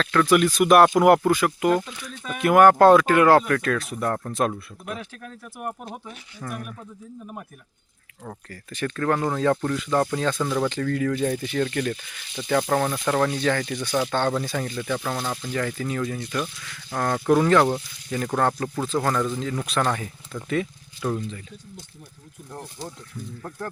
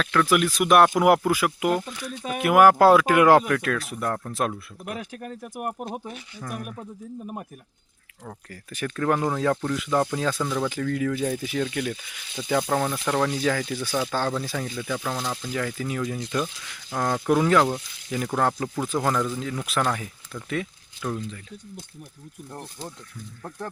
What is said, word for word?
Tractor चलित सुद्धा आपण वापरू शकतो किंवा पॉवर टिलर ऑपरेटेड सुद्धा आपण चालवू शकतो. बऱ्याच ठिकाणी त्याचा वापर होतोय चांगल्या पद्धतीने त्यांना मातीला. ओके, तर शेतकरी बांधवांनो, यापूर्वी सुद्धा आपण या संदर्भातले व्हिडिओ जे आहे ते शेअर केलेत. तर त्याप्रमाणे सर्वांनी जे आहे ते जसं आता आबांनी सांगितलं त्याप्रमाणे आपण जे आहे ते नियोजन इथं करून घ्यावं, जेणेकरून आपलं पुढचं होणारं जे नुकसान आहे तर ते टळून जाईल. फक्त